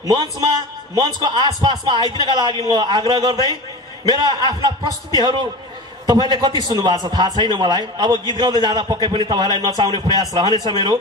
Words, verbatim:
मञ्चमा मञ्चको आसपासमा आइदिनका लागि म आग्रह गर्दै मेरा आफ्ना प्रस्तुतिहरू तपाईले कति सुन्नु भएको छ थाहा छैन मलाई। अब गीत गाउँदै जाँदा पक्कै पनि तपाईलाई नचाउने प्रयास रहनेछ मेरो।